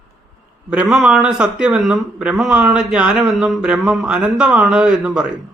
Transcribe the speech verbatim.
ബ്രഹ്മമാണ് സത്യമെന്നും ബ്രഹ്മമാണ് ജ്ഞാനമെന്നും ബ്രഹ്മം അനന്തമാണ് എന്നും പറയുന്നു.